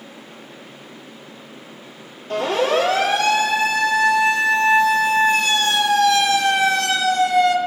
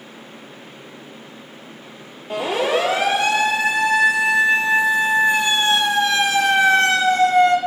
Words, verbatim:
(no speech)